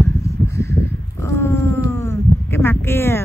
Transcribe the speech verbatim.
Cái mặt kia